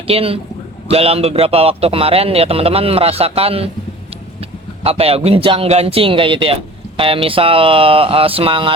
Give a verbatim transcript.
Mungkin dalam beberapa waktu kemarin ya teman-teman merasakan apa ya, gunjang gancing kayak gitu ya, kayak misal uh, semangat